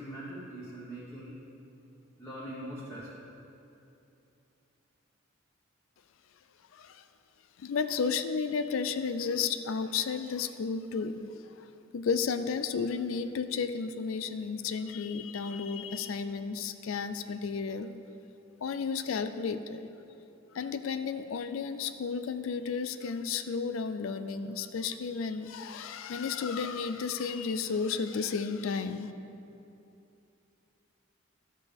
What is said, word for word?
method is making learning more stressful. But social media pressure exists outside the school too, because sometimes students need to check information instantly, download assignments, scans material, or use calculator. And depending only on school computers can slow down learning, especially when many students need the same resource at the same time.